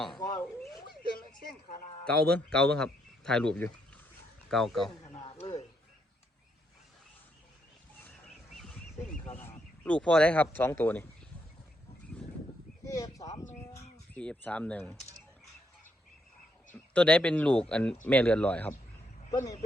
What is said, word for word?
เกาเบิ้งเกาเบิ้งครับถ่ายรูปอยู่เกาเกาลูกพ่อได้ครับสองตัวนี่พีเอฟสามหนึ่งพีเอฟสามหนึ่งตัวไหนเป็นลูกอันแม่เลือดลอยครับตัวนี้